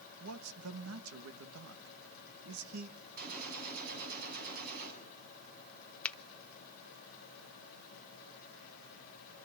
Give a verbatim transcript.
What's the matter with the dog? Is he...